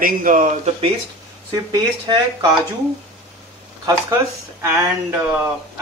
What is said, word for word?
The paste. सो ये paste है काजू, खसखस एंड